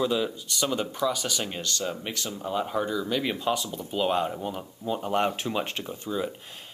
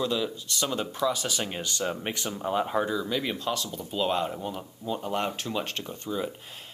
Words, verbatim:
For the some of the processing is uh, makes them a lot harder, maybe impossible to blow out. It won't won't allow too much to go through it.